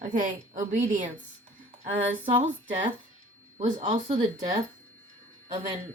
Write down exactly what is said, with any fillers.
Okay, obedience. Uh, Saul's death was also the death of an